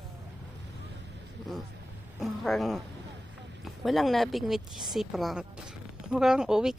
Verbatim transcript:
Mukhang walang nabingwit si Frank. Mukhang uwi